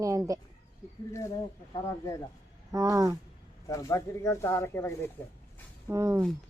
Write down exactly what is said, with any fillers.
అంతే ఖరాబ్ చేయాలి బకెట్గా చాలా కీలక తెచ్చా